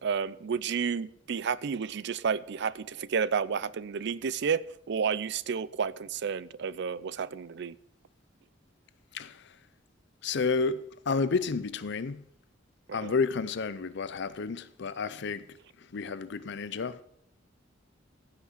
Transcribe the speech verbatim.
Um, would you be happy? Would you just like be happy to forget about what happened in the league this year, or are you still quite concerned over what's happened in the league? So I'm a bit in between. I'm very concerned with what happened, but I think we have a good manager.